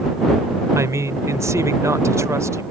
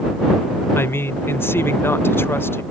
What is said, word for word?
I mean, in seeming not to trust you.